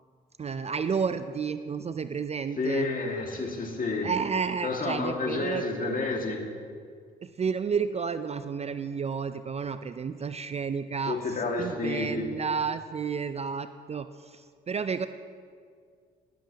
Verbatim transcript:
eh, ai lordi, non so se hai presente. Sì, sì, sì, sì. Cosa Eh, cioè sono che quello... norvegesi, svedesi, Sì, non mi ricordo, ma sono meravigliosi, poi hanno una presenza scenica tutti travestiti. stupenda, sì, esatto. Però vedo